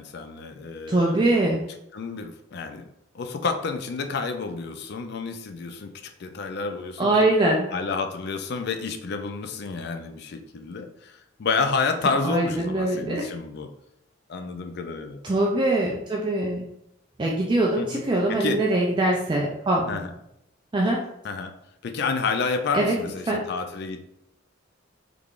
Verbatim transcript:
Senle, eee, Tabii. çıktın bir yani o sokakların içinde kayboluyorsun, onu hissediyorsun, küçük detaylar buluyorsun ki Aynen. hâlâ hatırlıyorsun ve iş bile bulmuşsun yani bir şekilde. Bayağı hayat tarzı olmuş o Aynen zaman senin öyle. için bu, anladığım kadarıyla. Tabii, tabii. Ya, Hı gidiyordum, hı. çıkıyordum, hani, Peki nereye giderse He he. Hı hı. He he. Peki, hani, hâlâ yapar mısın Evet, mesela, işte, lütfen. tatile git